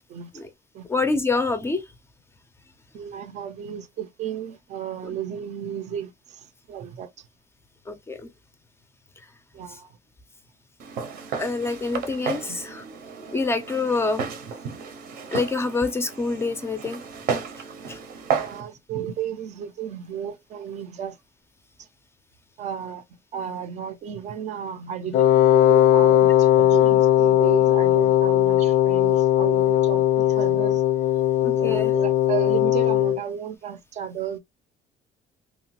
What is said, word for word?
Like, what is your hobby? my hobby is cooking, uh, listening music, like that. Okay. Yeah. Uh, like anything else? You like to uh, like how about the school days? Anything? Uh, school days is little bored for me. Just uh, uh, not even uh, I didn't have much pressure in school days. I don't have much friends. I won't talk with others. Uh, Okay. tr- uh, limited amount. I won't trust others.